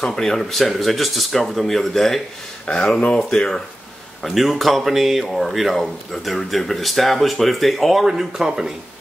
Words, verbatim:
company one hundred percent because I just discovered them the other day. And I don't know if they're a new company or, you know, they're, they've been established, but if they are a new company,